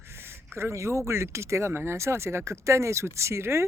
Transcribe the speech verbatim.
그런 유혹을 느낄 때가 많아서 제가 극단의 조치를